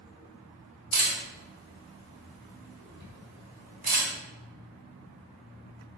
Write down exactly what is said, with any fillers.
(no speech)